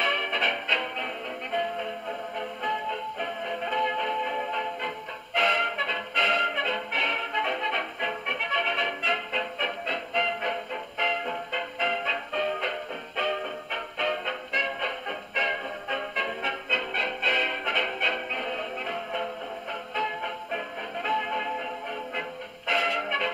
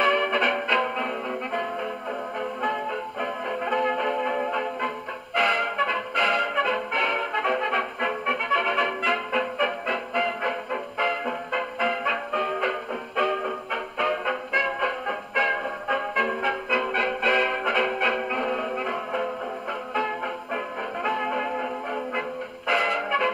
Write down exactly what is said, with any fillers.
(no speech)